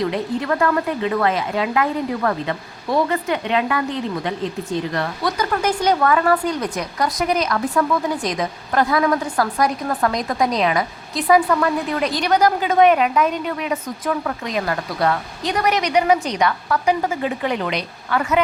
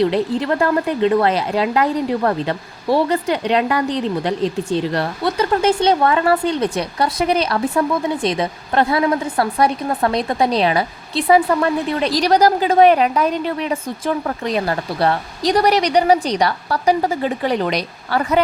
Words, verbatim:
യുടെ ഇരുപതാമത്തെ ഗഡുവായ രണ്ടായിരം രൂപ വീതം ഓഗസ്റ്റ് രണ്ടാം തീയതി മുതൽ എത്തിച്ചേരുക. ഉത്തർപ്രദേശിലെ വാരണാസിയിൽ വെച്ച് കർഷകരെ അഭിസംബോധന ചെയ്ത് പ്രധാനമന്ത്രി സംസാരിക്കുന്ന സമയത്ത് തന്നെയാണ് കിസാൻ സമ്മാൻ നിധിയുടെ ഇരുപതാം ഗഡുവായ രണ്ടായിരം രൂപയുടെ സ്വിച്ച് ഓൺ പ്രക്രിയ നടത്തുക. ഇതുവരെ വിതരണം ചെയ്ത പത്തൊൻപത് ഗഡുക്കളിലൂടെ അർഹരായ